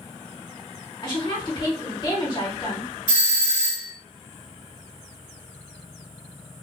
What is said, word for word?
I shall have to pay for the damage I've done.